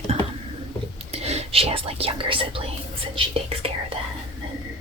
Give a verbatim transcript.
um, she has like younger siblings and she takes care of them, and